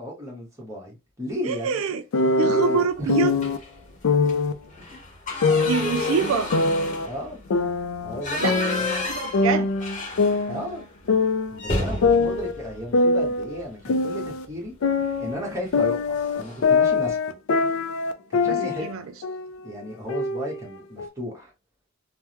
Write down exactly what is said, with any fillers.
عقلة من صباعي ليه يعني؟ يا خبر ابيض دي مصيبة. اه اه بجد؟ اه انا مش مدرك هي مصيبة قد ايه. انا كان كل تفكيري ان انا خايف لا يقع، انا كنت ماشي ماسكه كان شكلي حلو يعني، هو صباعي كان مفتوح